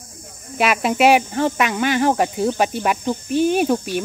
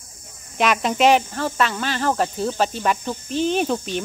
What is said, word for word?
จากตั้งแต่เฮาตั้งมาเฮาก็ถือปฏิบัติทุกปีทุกปี